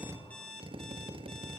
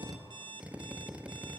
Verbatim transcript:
(no speech)